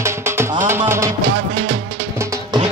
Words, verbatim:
आम आदमी पार्टी